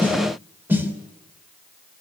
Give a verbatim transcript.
(no speech)